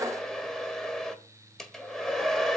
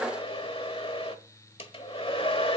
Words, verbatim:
(no speech)